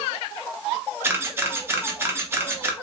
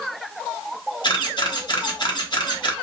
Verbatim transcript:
(no speech)